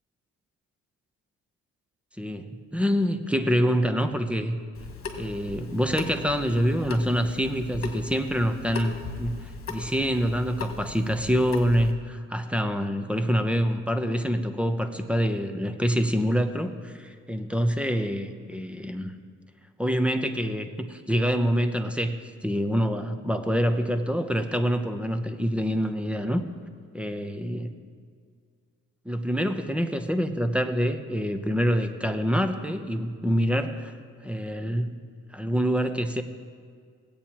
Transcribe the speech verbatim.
Sí. Qué pregunta, ¿no? Porque eh, vos sabés que acá donde yo vivo, en una zona sísmica, así que siempre nos están diciendo, dando capacitaciones. Hasta en el colegio una vez, un par de veces me tocó participar de una especie de simulacro. Entonces, eh, obviamente que llegado el momento, no sé si uno va, va a poder aplicar todo, pero está bueno por lo menos te- ir teniendo una idea, ¿no? Eh, lo primero que tenés que hacer es tratar de, eh, primero de calmarte y mirar eh, algún lugar que sea